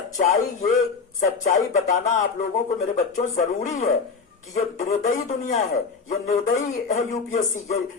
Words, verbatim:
सच्चाई, ये सच्चाई बताना आप लोगों को मेरे बच्चों जरूरी है कि ये निर्दयी दुनिया है, ये निर्दयी है यूपीएससी।